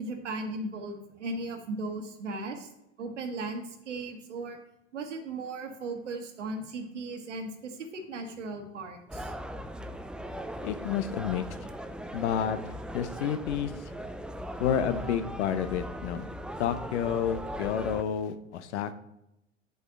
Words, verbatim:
Japan involve any of those vast open landscapes, or was it more focused on cities and specific natural parks? It was a mix, but the cities were a big part of it. You know, Tokyo, Kyoto, Osaka.